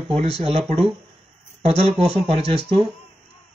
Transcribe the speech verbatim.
police ఎల్లప్పుడూ ప్రజల కోసం పనిచేస్తూ